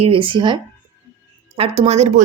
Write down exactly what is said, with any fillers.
বেশি হয়। আর তোমাদের